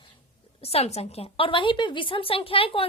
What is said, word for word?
सम संख्या, और वहीं पे विषम संख्याएं कौन